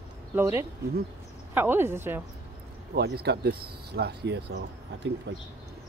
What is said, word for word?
Loaded? Mm-hmm. How old is this rail? Well, I just got this last year, so I think like